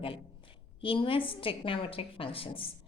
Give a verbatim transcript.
Inverse trigonometric functions.